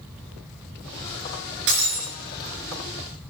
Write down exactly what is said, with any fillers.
(no speech)